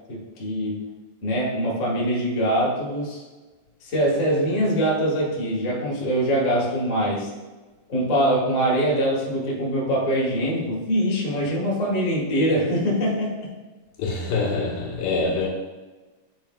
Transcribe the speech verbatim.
que, né, uma família de gatos, se, se as minhas gatas aqui já cons- eu já gasto mais com, pa- com a areia delas do que com o meu papel higiênico, vixe, imagina uma família inteira. É,